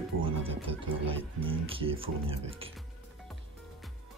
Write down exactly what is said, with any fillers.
pour un adaptateur Lightning qui est fourni avec.